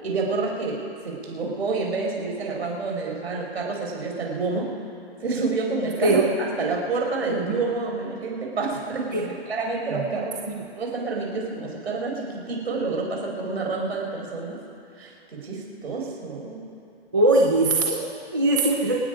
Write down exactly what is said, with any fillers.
Y te acuerdas que se equivocó y en vez de subirse a la rampa donde dejaban los carros, se subió hasta el bono. Se subió con el carro sí. hasta la puerta del bono donde la gente pasa. Porque claramente los carros no están permitidos. Como su carro era chiquitito, logró pasar por una rampa de personas. ¡Qué chistoso! Oye, sí. Y decir,